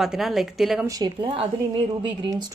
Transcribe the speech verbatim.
பார்த்தீங்கன்னா லைக் திலகம் ஷேப்ல அதுலயுமே ரூபி கிரீன்